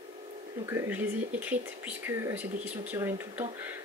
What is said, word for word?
Donc euh, je les ai écrites puisque euh, c'est des questions qui reviennent tout le temps.